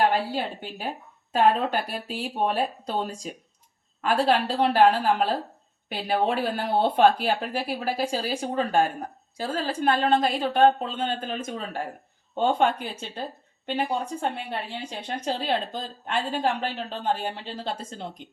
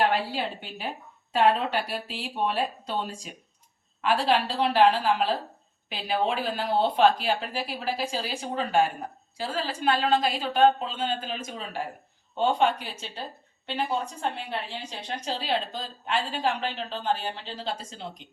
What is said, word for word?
വലിയ അടുപ്പിൻ്റെ താഴോട്ടൊക്കെ തീ പോലെ തോന്നിച്ച്. അത് കണ്ടുകൊണ്ടാണ് നമ്മൾ പിന്നെ ഓടി വന്ന് ഓഫാക്കി. അപ്പോഴത്തേക്ക് ഇവിടെയൊക്കെ ചെറിയ ചൂടുണ്ടായിരുന്നു, ചെറുതല്ല നല്ലോണം കൈ തൊട്ടാൽ പൊള്ളുന്ന തരത്തിലുള്ള ചൂടുണ്ടായിരുന്നു. ഓഫാക്കി വെച്ചിട്ട് പിന്നെ കുറച്ച് സമയം കഴിഞ്ഞതിന് ശേഷം ചെറിയ അടുപ്പ് അതിന് കംപ്ലൈൻറ്റ് ഉണ്ടോ എന്ന് അറിയാൻ വേണ്ടി ഒന്ന് കത്തിച്ച് നോക്കി.